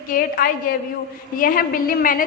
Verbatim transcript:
cat I gave you, ये है बिल्ली मैंने